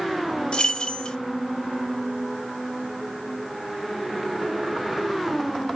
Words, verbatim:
(no speech)